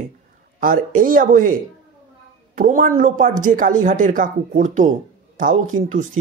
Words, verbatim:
আর এই আবহে প্রমাণ লোপাট যে কালীঘাটের কাকু করতো তাও কিন্তু